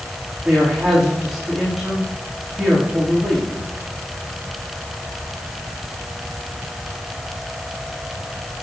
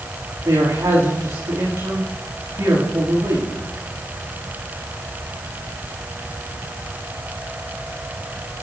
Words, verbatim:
They are hesitant to enter, fearful to leave.